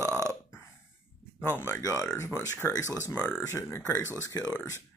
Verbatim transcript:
Uh, oh my God, there's a bunch of Craigslist murders and Craigslist killers.